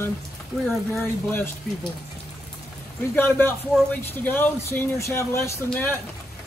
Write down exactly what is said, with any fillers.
We are a very blessed people. We've got about four weeks to go. Seniors have less than that.